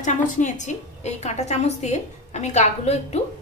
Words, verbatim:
চামচ নিয়েছি, এই কাঁটা চামচ দিয়ে আমি গাগুলো একটু